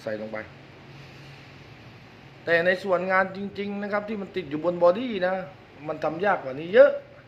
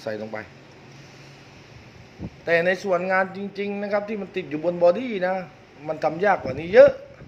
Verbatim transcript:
ใส่ลงไปแต่ในส่วนงานจริงๆนะครับที่มันติดอยู่บนบอดี้นะมันทำยากกว่านี้เยอะ